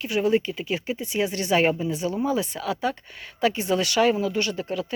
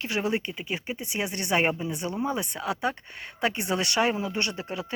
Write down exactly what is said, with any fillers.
вже великі такі китиці я зрізаю, аби не заламалися, а так, так і залишаю, воно дуже декоративне.